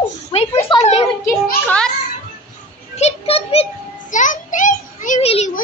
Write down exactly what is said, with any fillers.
Wait for Sunday with Kit Kat. Kit Kat with Sunday? I really want